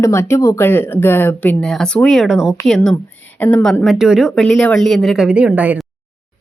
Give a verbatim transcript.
മറ്റു പൂക്കൾ പിന്നെ അസൂയയോടെ നോക്കിയെന്നും എന്നും മറ്റൊരു വെള്ളിലെ വള്ളി എന്നൊരു കവിതയുണ്ടായിരുന്നു.